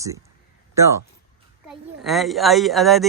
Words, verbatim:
കേട്ടോ. അതായത്